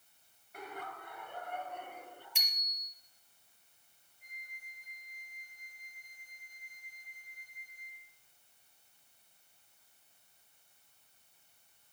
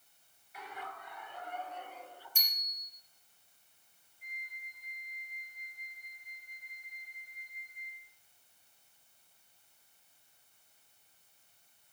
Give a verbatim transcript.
(no speech)